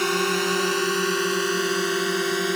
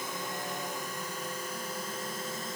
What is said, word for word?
(no speech)